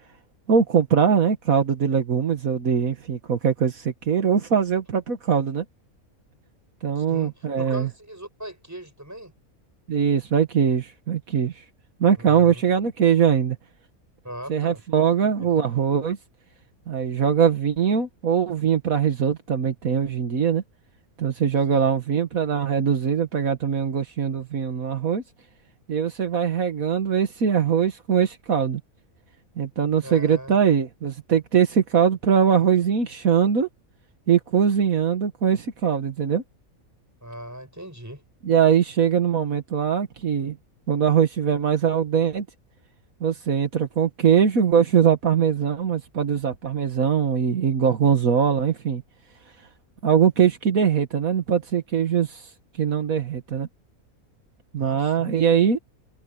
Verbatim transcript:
Ou comprar, né? Caldo de legumes ou de, enfim, qualquer coisa que você queira, ou fazer o próprio caldo, né? Então, Sim. No caso, é. esse risoto vai queijo também? Isso, vai queijo, vai queijo. Mas calma, vou Hum, chegar no queijo ainda. ah, Você tá. refoga o arroz, aí joga vinho, ou vinho para risoto também tem hoje em dia, né? Então você joga lá um vinho para dar uma reduzida, pegar também um gostinho do vinho no arroz, e aí você vai regando esse arroz com esse caldo. Então o segredo tá Uhum. aí. Você tem que ter esse caldo para o arroz ir inchando e cozinhando com esse caldo, entendeu? Ah, entendi. E aí chega no momento lá que quando o arroz estiver mais al dente, você entra com queijo. Eu gosto de usar parmesão, mas pode usar parmesão e, e gorgonzola, enfim. Algum queijo que derreta, né? Não pode ser queijos que não derreta, né? Ah, Mas, sim. e aí?